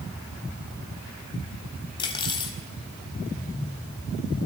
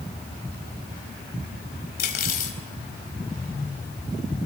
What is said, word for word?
(no speech)